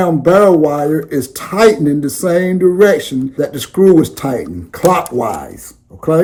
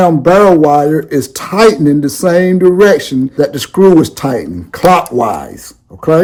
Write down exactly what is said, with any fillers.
barrel wire is tightening the same direction that the screw is tightening, clockwise, okay?